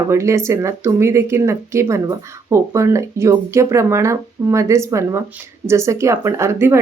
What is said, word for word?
आवडली असेल ना तुम्ही देखील नक्की बनवा. हो पण योग्य प्रमाणामध्येच बनवा. जसं की आपण अर्धी वाटी